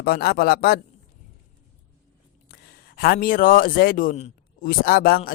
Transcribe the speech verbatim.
Lapan apa lapad? Hamiro Zaidun. Wis abang